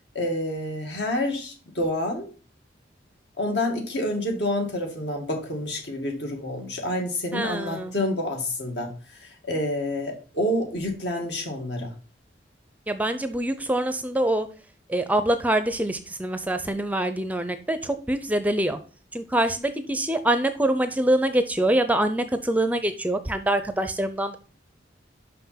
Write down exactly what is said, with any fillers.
Eee, her doğan, ondan iki önce doğan tarafından bakılmış gibi bir durum olmuş. Aynı senin Ha. anlattığın bu aslında. Eee, o yüklenmiş onlara. Ya, bence bu yük sonrasında o, eee, abla kardeş ilişkisini mesela senin verdiğin örnekte çok büyük zedeliyor. Çünkü karşıdaki kişi anne korumacılığına geçiyor ya da anne katılığına geçiyor. Kendi arkadaşlarımdan